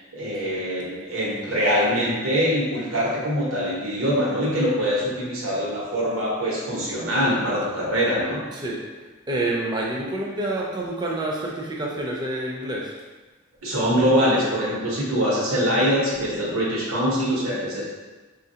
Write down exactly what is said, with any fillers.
eh, en realmente inculcarte como tal el idioma, ¿no? Y que lo puedas utilizar de una forma, pues, funcional para tu carrera, ¿no? Em, ¿allí en Colombia caducan las certificaciones de inglés? Son globales, por ejemplo, si tú haces el I E L T S, que es del British Council, o sea, que es